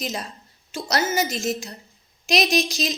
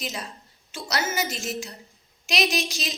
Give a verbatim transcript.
तिला तू अन्न दिले तर ते देखील